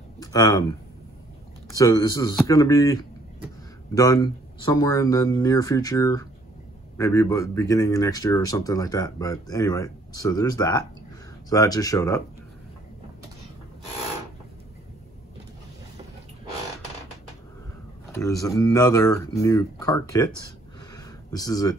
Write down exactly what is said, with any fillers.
Um, so this is going to be done somewhere in the near future, maybe but beginning of next year or something like that. But anyway, so there's that. So that just showed up. There's another new car kit. This is a